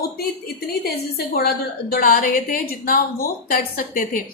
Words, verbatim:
उतनी इतनी तेजी से घोड़ा दौड़ा रहे थे जितना वो कर सकते थे।